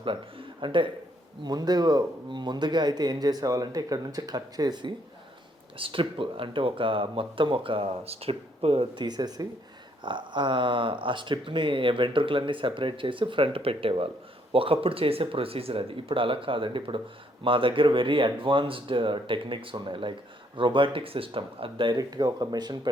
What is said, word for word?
Plant అంటే ముందు ముందుగా అయితే ఏం చేసేవాళ్ళంటే ఇక్కడ నుంచి కట్ చేసి స్ట్రిప్ అంటే ఒక మొత్తం ఒక స్ట్రిప్ తీసేసి ఆ స్ట్రిప్ని వెంట్రుకలన్నీ సెపరేట్ చేసి ఫ్రంట్ పెట్టేవాళ్ళు. ఒకప్పుడు చేసే ప్రొసీజర్ అది. ఇప్పుడు అలా కాదండి. ఇప్పుడు మా దగ్గర వెరీ అడ్వాన్స్డ్ టెక్నిక్స్ ఉన్నాయి. లైక్ రోబోటిక్ సిస్టమ్, అది డైరెక్ట్గా ఒక మెషిన్